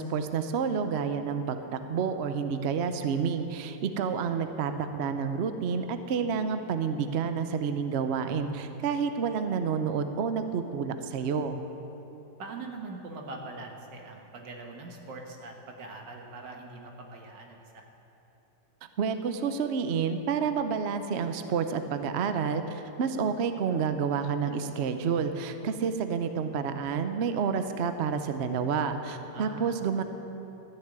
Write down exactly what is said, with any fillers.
sports na solo gaya ng pagtakbo or hindi kaya swimming. Ikaw ang nagtatakda ng routine at kailangan panindigan ang sariling gawain kahit walang nanonood o nagtutulak sa iyo. Paano naman po mapabalanse ang paglalaro ng sports at pag-aaral para hindi mapabayaan ang isa? Well, kung susuriin, para mabalanse ang sports at pag-aaral, mas okay kung gagawa ka ng schedule. Kasi sa ganitong paraan, may oras ka para sa dalawa. Tapos gumagawa